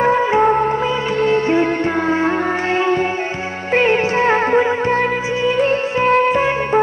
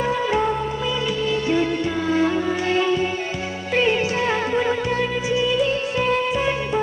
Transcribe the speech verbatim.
(no speech)